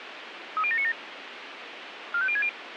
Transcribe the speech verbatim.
(no speech)